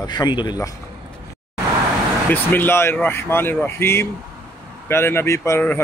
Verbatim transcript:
अल्हम्दुलिल्लाह। बिस्मिल्लाहिर्रहमानिर्रहीम। प्यारे नबी पर